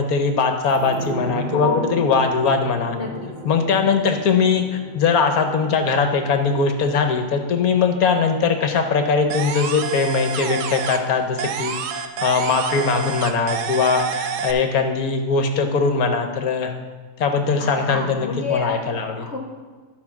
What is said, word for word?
तरी बाचा-बाची म्हणा किंवा कुठेतरी वाद-विवाद म्हणा. नक्कीच. मग त्यानंतर तुम्ही जर असा तुमच्या घरात एखादी गोष्ट झाली, तर तुम्ही मग त्यानंतर कशाप्रकारे तुमचं जे प्रेम आहे ते व्यक्त करतात? जसं की अ, माफी मागून म्हणा किंवा एखादी गोष्ट करून म्हणा, तर अ, त्याबद्दल सांगताल हां, तर नक्कीच म्हणजे मला ऐकायला आवडेल. खूप